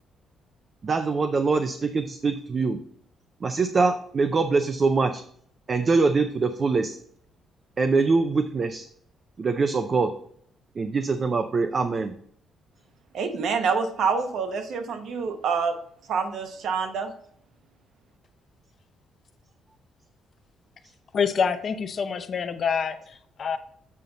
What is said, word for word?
That's what the Lord is speaking to speak to you. My sister, may God bless you so much. Enjoy your day to the fullest. And may you witness to the grace of God. In Jesus' name I pray. Amen. Amen. That was powerful. Let's hear from you, uh, Prophetess Shonda. Praise God. Thank you so much, man of God. Uh,